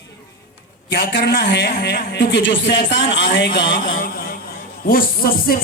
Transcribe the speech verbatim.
क्या करना है, क्योंकि जो शैतान आएगा वो सबसे